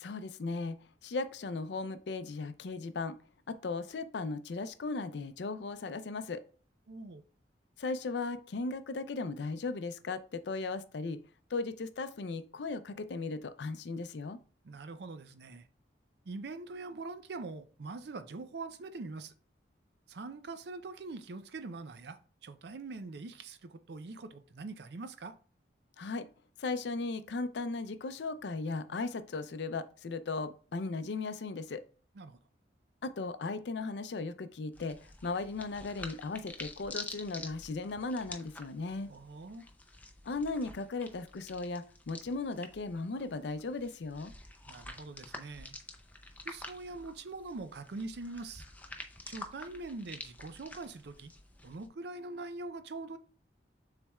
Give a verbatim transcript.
そうですね。市役所のホームページや掲示板、あとスーパーのチラシコーナーで情報を探せます。おお。最初は見学だけでも大丈夫ですかって問い合わせたり、当日スタッフに声をかけてみると安心ですよ。なるほどですね。イベントやボランティアも、まずは情報を集めてみます。参加するときに気をつけるマナーや、初対面で意識することいいことって何かありますか？はい。最初に簡単な自己紹介や挨拶をすれば、すると場に馴染みやすいんです。なるほど。あと、相手の話をよく聞いて、周りの流れに合わせて行動するのが自然なマナーなんですよね。おお。案内に書かれた服装や持ち物だけ守れば大丈夫ですよ。なるほどですね。服装や持ち物も確認してみます。初対面で自己紹介するとき、どのくらいの内容がちょうど